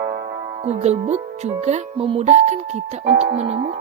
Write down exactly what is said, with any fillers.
Google Book juga memudahkan kita untuk menemukan